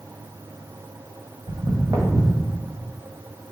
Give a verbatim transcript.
(no speech)